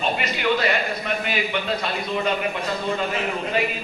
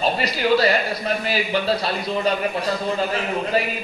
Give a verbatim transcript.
Obviously होता है यार, टेस्ट मैच में एक बंदा चालीस ओवर डाल रहा है, पचास ओवर डाल रहा है, रोकना ही नहीं।